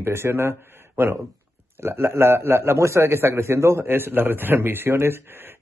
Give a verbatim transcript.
impresiona, bueno, la, la, la, la muestra de que está creciendo es las retransmisiones